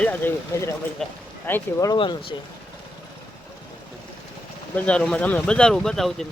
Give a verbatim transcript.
પેલા જેવી બજરા બજરા અહીંથી વળવાનું છે બજારોમાં તમને બજારો બતાવું તેમ